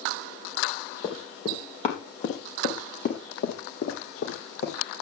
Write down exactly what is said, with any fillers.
(no speech)